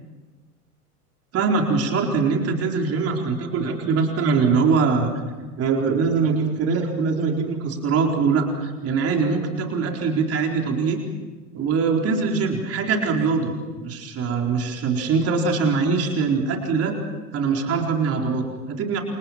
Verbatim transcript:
فاهمك، مش شرط ان انت تنزل جيم عشان تاكل اكل مثلا اللي هو آه، لازم اجيب فراخ ولازم اجيب مكسرات ولا، يعني عادي ممكن تاكل اكل البيت عادي طبيعي و- وتنزل الجيم حاجه كرياضه. مش آه، مش مش انت بس عشان معيش الاكل ده فانا مش هعرف ابني عضلات، هتبني